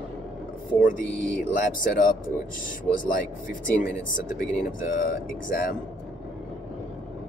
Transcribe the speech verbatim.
for the lab setup, which was like fifteen minutes at the beginning of the exam.